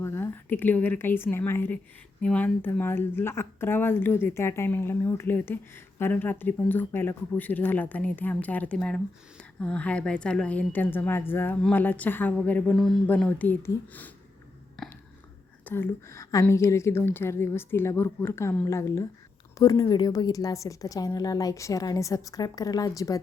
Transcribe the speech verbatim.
बघा टिकली वगैरे काहीच नाही, माहेर निवांत. मला अकरा वाजले होते त्या टायमिंगला मी उठले होते, कारण रात्री पण झोपायला खूप उशीर झाला होता. आणि इथे आमच्या आरती मॅडम हाय बाय चालू आहे, आणि त्यांचं माझा मला चहा वगैरे बनवून बनवती ती चालू. आम्ही गेलो की दोन चार दिवस तिला भरपूर काम लागलं. पूर्ण व्हिडिओ बघितला असेल तर चॅनलला लाईक शेअर आणि सबस्क्राईब करायला अजिबात